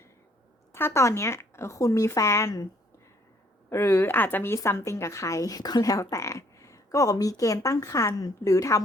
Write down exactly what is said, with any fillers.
ถ้าตอนเนี้ยคุณมีแฟนหรืออาจจะมี something กับใครก็แล้วแต่ก็บอกว่ามีเกณฑ์ตั้งครรภ์หรือทำ